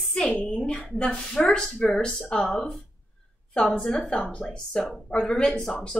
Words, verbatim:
sing the first verse of Thumbs in the Thumb Place. So, or the Remittance Song. So